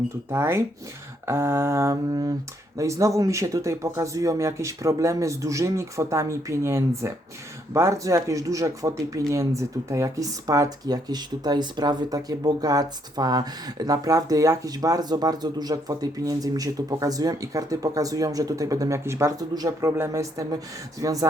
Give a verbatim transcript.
tutaj. Um, no i znowu mi się tutaj pokazują jakieś problemy z dużymi kwotami pieniędzy. Bardzo jakieś duże kwoty pieniędzy tutaj, jakieś spadki, jakieś tutaj sprawy takie bogactwa, naprawdę jakieś bardzo, bardzo duże kwoty pieniędzy mi się tu pokazują i karty pokazują, że tutaj będą jakieś bardzo duże problemy z tym związane.